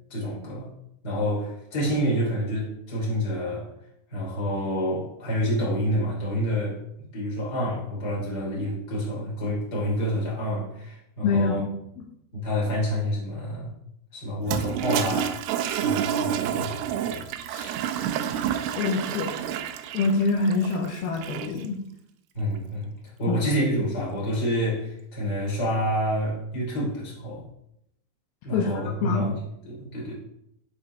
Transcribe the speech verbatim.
这种歌，然后再新一点就可能就是周兴哲，然后还有一些抖音的嘛，抖音的比如说 On，我不知道你知不知道一个歌手，抖音抖音歌手叫 On，然后没有。他会翻唱一些什么什么我走后啊，之类的。我我其实很少刷抖音。嗯嗯，我我其实也没怎么刷过，都是可能刷 YouTube 的时候，然会刷后会看到吗？一些歌，对对。